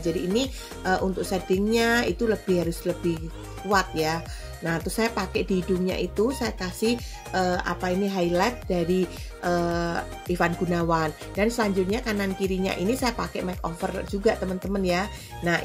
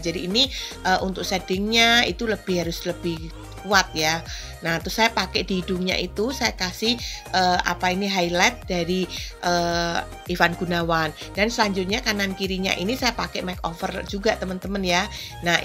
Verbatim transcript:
Jadi ini uh, untuk shadingnya itu lebih harus lebih kuat ya. Nah terus saya pakai di hidungnya itu saya kasih uh, apa ini highlight dari uh, Ivan Gunawan. Dan selanjutnya kanan kirinya ini saya pakai makeover juga teman-teman ya. Nah